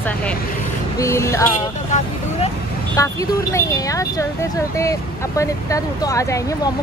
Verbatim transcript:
है व्हील काफ़ी दूर है, काफ़ी दूर नहीं है यार, चलते चलते अपन इतना दूर तो आ जाएंगे। वार्म